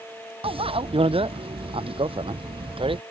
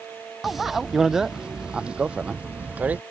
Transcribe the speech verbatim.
Oh, wow. You want to do it? Um, go for it, man. Ready?